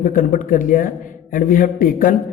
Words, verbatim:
पे कन्वर्ट कर लिया है एंड वी हैव टेकन